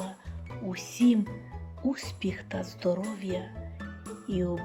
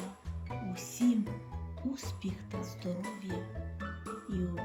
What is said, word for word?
Усім успіх та здоров'я і